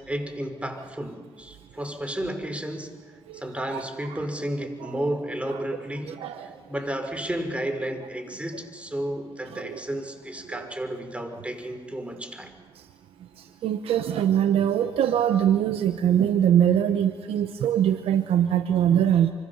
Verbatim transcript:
it impactful. For special occasions, sometimes people sing it more elaborately, but the official guideline exists so that the essence is captured without taking too much time. Interesting. And uh, what about the music? I mean, the melody feels so different compared to other albums.